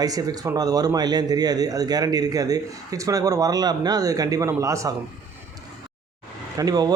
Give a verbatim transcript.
ஐசியை fix பண்ணுறோம், அது வருமா இல்லையான்னு தெரியாது, அது கேரண்டி இருக்காது. ஃபிக்ஸ் பண்ணக்கப்புறம் வரல அப்படின்னா அது கண்டிப்பாக நம்ம லாஸ் ஆகும். கண்டிப்பாக ஒவ்வொரு